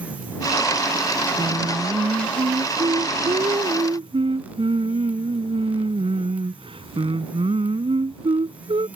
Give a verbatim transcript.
(no speech)